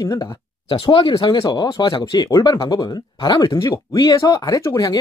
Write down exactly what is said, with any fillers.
입는다. 자, 소화기를 사용해서 소화 작업 시 올바른 방법은 바람을 등지고 위에서 아래쪽으로 향해